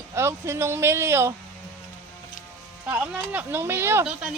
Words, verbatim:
Ug si Nong Melio. Kaon na Nong Melio.